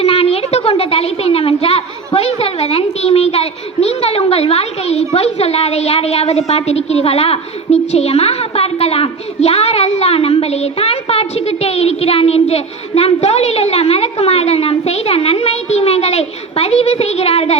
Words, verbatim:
நான் எடுத்துக்கொண்ட தலைப்பு என்னவென்றால் பொய் சொல்வதன் தீமைகள். நீங்கள் உங்கள் வாழ்க்கையில் பொய் சொல்லாத யாரையாவது பார்த்திருக்கிறீர்களா? நிச்சயமாக பார்க்கலாம். யார் அல்லாஹ் நம்மளையே தான் பார்த்துக்கிட்டே இருக்கிறான் என்று நம் தோளிலுள்ள மலக்குமார்கள் நாம் செய்த நன்மை தீமைகளை பதிவு செய்கிறார்கள்.